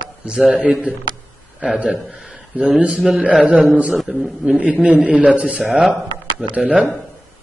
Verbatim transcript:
زائد أعداد. إذا بالنسبة للأعداد من اثنين إلى تسعة مثلا